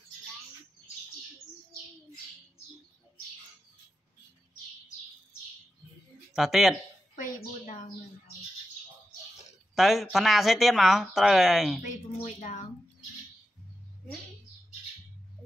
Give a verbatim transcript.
ta tiết pì bùi đào mình tới phần nào sẽ tiết mà tới vì mùi đào